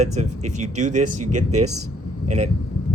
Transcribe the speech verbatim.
Of if you do this, you get this, and it